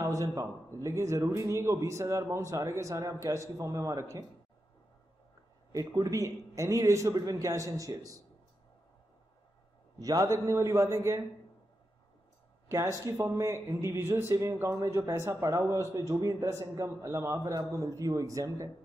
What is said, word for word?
Thousand pound, लेकिन जरूरी नहीं है कि वो बीस हजार पाउंड सारे के सारे आप कैश की फॉर्म में वहां रखें. It could be any ratio between cash and shares. याद रखने वाली बातें क्या है, कैश की फॉर्म में इंडिविजुअल सेविंग अकाउंट में जो पैसा पड़ा हुआ है उस पर जो भी इंटरेस्ट इनकम अल्लाह माफ करे आपको मिलती है वो एग्जेम्प्ट है.